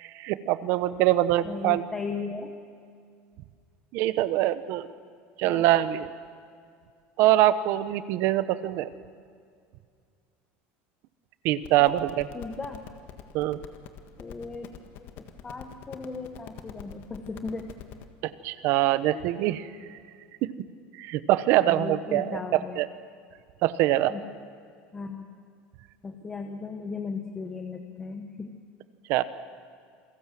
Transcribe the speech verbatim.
अपना मन करे बना के खा हम्म, लो। सही है। यही सब है अपना, चल रहा है अभी। और आपको अपनी पिज्जा से पसंद है? Pizza burger. पिज्जा हाँ। फास्ट फूड मुझे काफी ज्यादा पसंद है। अच्छा, जैसे कि सबसे ज्यादा मतलब क्या है, पिज्जा हो गया। सबसे सबसे ज्यादा? हाँ, सबसे ज्यादा तो मुझे मंचूरियन लगता है। अच्छा।